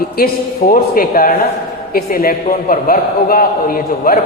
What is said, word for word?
इस फोर्स के कारण इस इलेक्ट्रॉन पर वर्क होगा और ये जो वर्क